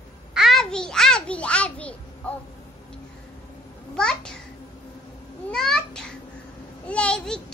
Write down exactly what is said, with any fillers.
I will, I will, I will. Oh. But not lazy